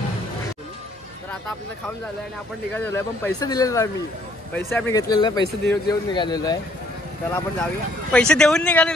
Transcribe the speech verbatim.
तर आता आपल्याला खाऊन झालं आणि आपण निघालेलो आहे, पण पैसे दिलेले नाही मी. पैसे आम्ही घेतलेले नाही, पैसे देऊन निघालेलो आहे. तर आपण जाऊया. पैसे देऊन निघाले